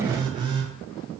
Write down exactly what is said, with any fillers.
(no speech)